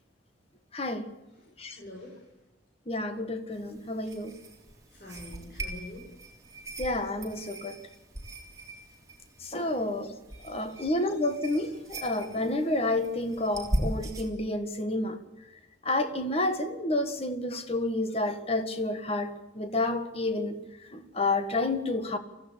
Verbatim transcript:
Hi. Hello, Yeah, good afternoon. How are you? fine. How are you? Yeah, I'm also good. So, uh, you know what to me? Uh, whenever I think of old Indian cinema, I imagine those simple stories that touch your heart without even uh, trying too hard.